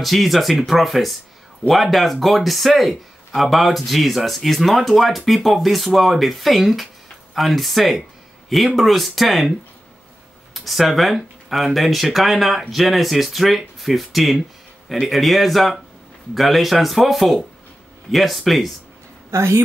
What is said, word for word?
Jesus in prophecy. What does God say about Jesus? Is not what people of this world think and say. Hebrews ten, seven, and then Shekinah, Genesis three, fifteen, and Eliezer, Galatians four, four. Yes, please. Uh,